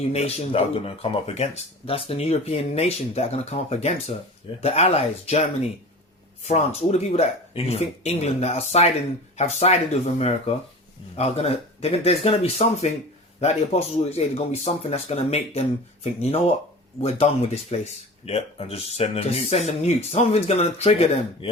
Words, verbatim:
nations that are going to come up against. That's the new European nations that are going to come up against her. Yeah. The allies, Germany, France, all the people that England. you think England that are siding have sided with America mm. are gonna. There's going to be something that the apostles always say. There's going to be something that's going to make them think, you know what, we're done with this place. Yeah, and just send them. Just nukes. send them nukes. Something's going to trigger yeah. them. Yeah.